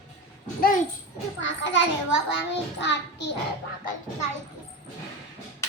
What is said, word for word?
ফাঁকা জানে বাবা, আমি কাটতি আর ফাঁকা কাটতি।